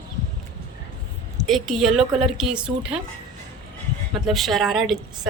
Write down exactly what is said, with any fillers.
एक yellow colour की suit है, मतलब शरारा